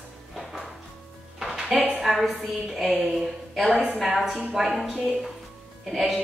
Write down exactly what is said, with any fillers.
Next, I received a L A Smile Teeth Whitening Kit, and as you